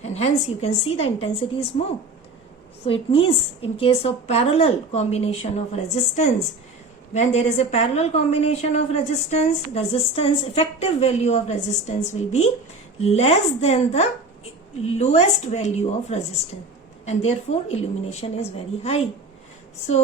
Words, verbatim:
and hence you can see the intensity is more. So it means in case of parallel combination of resistance, when there is a parallel combination of resistance, resistance, effective value of resistance will be less than the lowest value of resistance, and therefore illumination is very high. So